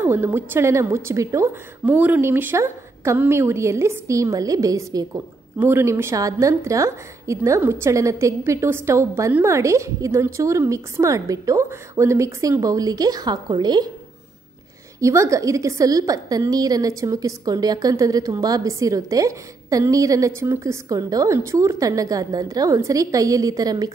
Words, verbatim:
ಒಂದು ಮುಚ್ಚಳನ ಮುಚ್ಚಿಬಿಟ್ಟು ಮೂರು ನಿಮಿಷ ಕಮ್ಮಿ ಉರಿಯಲ್ಲಿ ಸ್ಟೀಮಲ್ಲಿ ಬೇಯಿಸಬೇಕು. ಮೂರು ನಿಮಿಷ ಆದ ನಂತರ ಇದನ್ನ ಮುಚ್ಚಳನ ತೆಗೆದ್ಬಿಟ್ಟು ಸ್ಟವ್ ಬಂದ್ ಮಾಡಿ ಇದನ್ನೊಂಚೂರು ಮಿಕ್ಸ್ ಮಾಡಿಬಿಟ್ಟು ಒಂದು ಮಿಕ್ಸಿಂಗ್ ಬೌಲಿಗೆ ಹಾಕ್ಕೊಳ್ಳಿ. ಇವಾಗ ಇದಕ್ಕೆ ಸ್ವಲ್ಪ ತಣ್ಣೀರನ್ನು ಚಿಮುಕಿಸ್ಕೊಂಡು, ಯಾಕಂತಂದರೆ ತುಂಬ ಬಿಸಿ ಇರುತ್ತೆ, ತಣ್ಣೀರನ್ನು ಚಿಮುಕಿಸ್ಕೊಂಡು ಒಂಚೂರು ತಣ್ಣಗಾದ ನಂತರ ಒಂದ್ಸರಿ ಕೈಯಲ್ಲಿ ಈ ಥರ ಮಿಕ್ಸ್